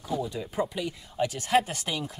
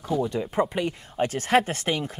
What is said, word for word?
cool or do it properly. I just had the steam